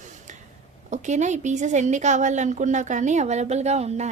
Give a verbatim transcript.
ఓకేనా. ఈ పీసెస్ ఎన్ని కావాలనుకున్నా కానీ అవైలబుల్గా ఉన్నాయి.